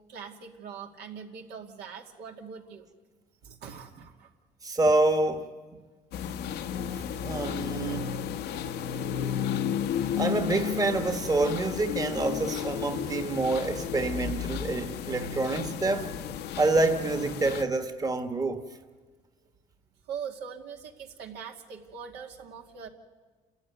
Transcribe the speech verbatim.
classic rock, and a bit of jazz. What about you? So, um, I'm a big fan of a soul music and also some of the more experimental e- electronic stuff. I like music that has a strong groove. Oh, soul music is fantastic. What are some of your